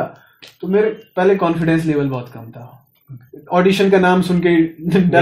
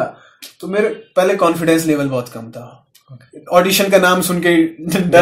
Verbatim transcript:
तो मेरे पहले कॉन्फिडेंस लेवल बहुत कम था। ऑडिशन का नाम सुन के डर